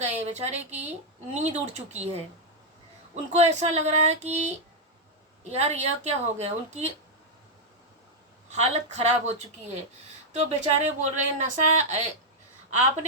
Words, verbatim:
गए, बेचारे की नींद उड़ चुकी है। उनको ऐसा लग रहा है कि यार यह क्या हो गया, उनकी हालत खराब हो चुकी है। तो बेचारे बोल रहे हैं नशा आपने